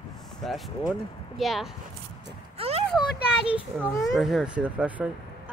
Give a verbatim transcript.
Flashlight on? Yeah. I want to hold Daddy's phone. Uh, right here, see the flashlight?